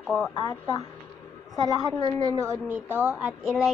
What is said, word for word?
ko at uh, sa lahat ng nanood nito at ilike